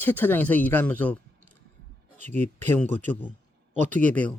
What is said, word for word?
세차장에서 일하면서 저기 배운 거죠 뭐. 어떻게 배워?